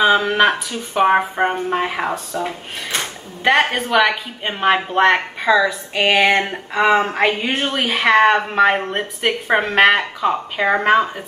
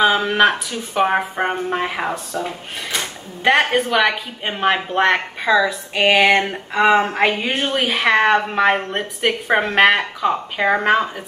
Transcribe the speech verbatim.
um, not too far from my house. So that is what I keep in my black purse. And um, I usually have my lipstick from MAC called Paramount. It's